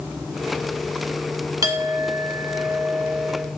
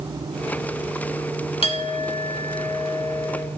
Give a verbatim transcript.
(no speech)